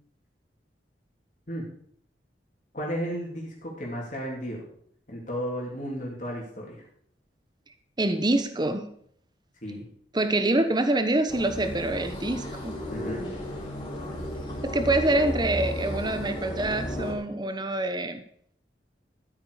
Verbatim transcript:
Mm. ¿Cuál es el disco que más se ha vendido en todo el mundo, en toda la historia? El disco. Sí. Porque el libro que más he vendido sí lo sé, pero el disco. Ujú. Es que puede ser entre uno de Michael Jackson, uno de